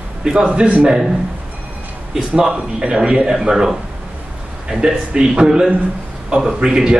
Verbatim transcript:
Because this man is not to be an Rear Admiral, and that's the equivalent of a brigadier.